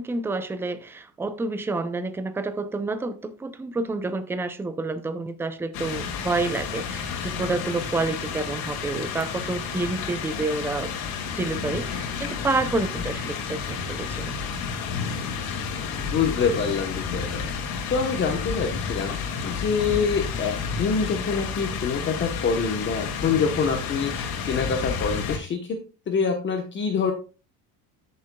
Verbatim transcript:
কিন্তু আসলে অত বেশি অনলাইনে কেনাকাটা করতাম না তো। তো প্রথম, প্রথম যখন কেনা শুরু করলাম তখন কিন্তু আসলে একটু ভয়ই লাগে। যে প্রোডাক্ট গুলো কোয়ালিটি কেমন হবে বা কত দিনকে দিবে ওরা ডেলিভারি। কিন্তু তারপরে কিন্তু আসলে বিশ্বাস করতে পেরেছিলাম। বুঝতে পারলাম বিষয়টা। তো আমি জানতে চাচ্ছিলাম যে এখন যখন আপনি কেনাকাটা করেন বা এখন যখন আপনি কেনাকাটা করেন তো সেক্ষেত্রে আপনার কি ধর